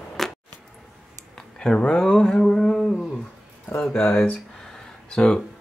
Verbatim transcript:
Hello, hello. Hello guys. So